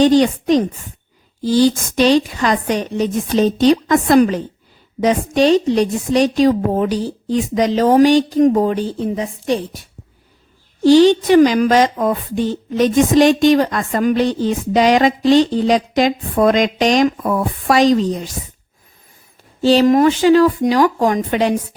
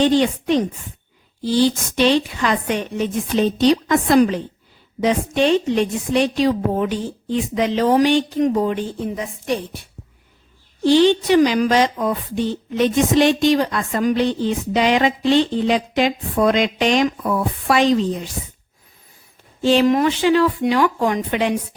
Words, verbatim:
various things. Each state has a legislative assembly. The state legislative body is the lawmaking body in the state. Each member of the legislative assembly is directly elected for a term of five years. A motion of no confidence